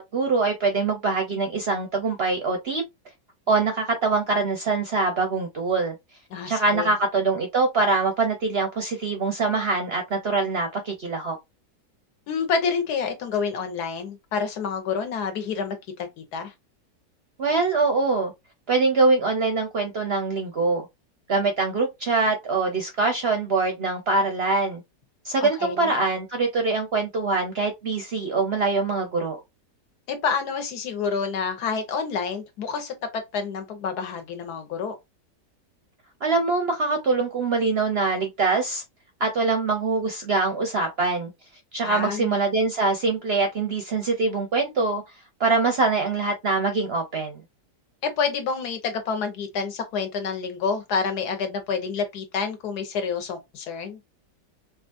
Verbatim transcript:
Guro ay pwedeng magbahagi ng isang tagumpay o tip o nakakatawang karanasan sa bagong tool. Ah, Tsaka sige. nakakatulong ito para mapanatili ang positibong samahan at natural na pakikilahok. Hmm, puwede rin kaya itong gawin online para sa mga guro na bihirang magkita-kita? Well, oo. Pwedeng gawing online ng kwento ng linggo, gamit ang group chat o discussion board ng paaralan. Sa ganitong Okay. paraan, tuloy-tuloy ang kwentuhan kahit busy o malayo ang mga guro. Eh, paano masisiguro na kahit online, bukas sa tapat pa rin ng pagbabahagi ng mga guro? Alam mo, makakatulong kung malinaw na ligtas at walang manghuhusga ang usapan. Tsaka Ah, magsimula din sa simple at hindi sensitibong kwento para masanay ang lahat na maging open. eh puwede bang may tagapamagitan sa kwento ng linggo para may agad na puwedeng lapitan kung may seryosong concern?